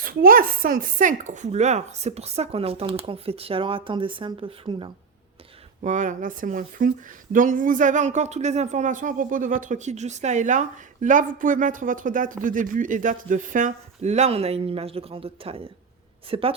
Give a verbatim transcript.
soixante-cinq couleurs. C'est pour ça qu'on a autant de confettis. Alors, attendez, c'est un peu flou, là. Voilà, là, c'est moins flou. Donc, vous avez encore toutes les informations à propos de votre kit juste là et là. Là, vous pouvez mettre votre date de début et date de fin. Là, on a une image de grande taille. C'est pas